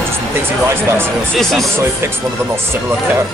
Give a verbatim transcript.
Just some things he likes about it. He also picks one of the most similar characters.